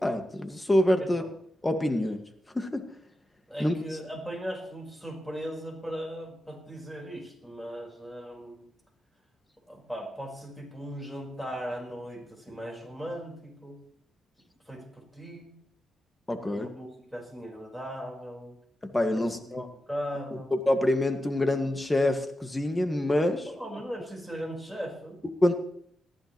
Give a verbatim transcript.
Ah, sou aberto Então, a opiniões. é Não, que apanhaste-me de surpresa para, para te dizer isto, mas hum, opá, pode ser tipo um jantar à noite assim mais romântico, feito por ti, uma ok. música assim agradável, Epá, eu não uma música sou, não sou impecável. propriamente um grande chefe de cozinha, mas Oh, mas não é preciso ser grande chefe. quando,